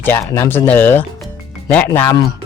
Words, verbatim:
จะนำเสนอแนะน